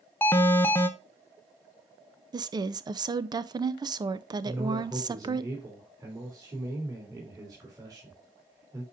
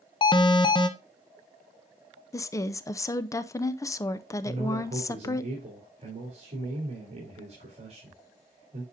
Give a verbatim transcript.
This is of so definite a sort that it No one at warrants home was an separate able and most humane man in his profession, and